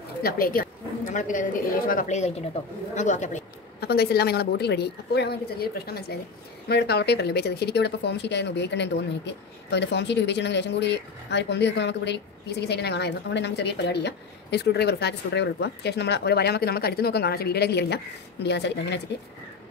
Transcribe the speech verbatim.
Plate നമ്മളിപ്പോൾ ഇത് യേശുവാക്ക് apply കഴിഞ്ഞിട്ടുണ്ട് കേട്ടോ. നമുക്ക് ബാക്കി അപ്ലൈ. അപ്പം ഗൈസ് എല്ലാം ഞങ്ങളുടെ ബോട്ടിൽ റെഡി. അപ്പോഴാണ് എനിക്ക് ചെറിയൊരു പ്രശ്നം മനസ്സിലായത്. നമ്മളിവിടെ കളർ പേപ്പർ അല്ലേ ഉപയോഗിച്ചത്. ശരിക്കും ഇവിടെ ഇപ്പോൾ ഫോം ഷീറ്റ് ആയിരുന്നു ഉപയോഗിക്കേണ്ടതെന്ന് തോന്നുന്നു എനിക്ക്. അപ്പോൾ ഇത് ഫോം ഷീറ്റ് ഉപയോഗിച്ചിട്ടുണ്ടെങ്കിൽ ലേശം കൂടി ആ ഒരു പൊന്തി നിൽക്കുമ്പോൾ നമുക്ക് ഇവിടെ പീസ് പീസ് ആയിട്ട് തന്നെ കാണാമായിരുന്നു. അതുകൊണ്ട് നമുക്ക് ചെറിയ പരിപാടി ചെയ്യാം. ഒരു screw driver flat screw driver എടുക്കുക. ശേഷം നമ്മൾ ഒരു വരാമൊക്കെ നമുക്ക് അടുത്ത് നോക്കാൻ കാണാം. പക്ഷേ വീഡിയോയിൽ ക്ലിയർ ഇല്ല. എന്ത് ചെയ്യാന്ന് വെച്ചാൽ ഇങ്ങനെ വെച്ചിട്ട്